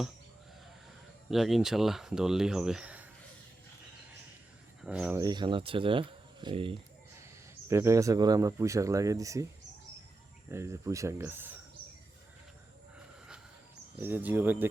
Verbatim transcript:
যাক ইনশাল্লাহ ধরলেই হবে। আর এইখানে হচ্ছে যে এই পেঁপে গাছে করে আমরা পুঁই শাক লাগিয়ে দিছি, এই যে পুঁই শাক গাছ, এই যে জিও ব্যাগ